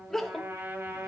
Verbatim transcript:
No.